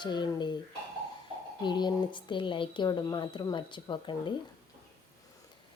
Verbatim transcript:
చేయండి. వీడియో నచ్చితే లైక్ ఇవ్వడం మాత్రం మర్చిపోకండి.